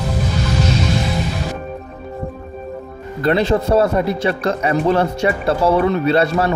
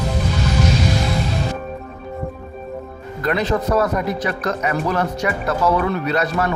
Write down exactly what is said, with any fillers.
गणेशोत्सवासाठी चक्क ॲम्ब्युलन्सच्या टपावरून विराजमान